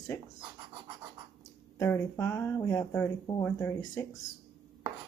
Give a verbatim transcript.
six, thirty-five, we have thirty-four and thirty-six,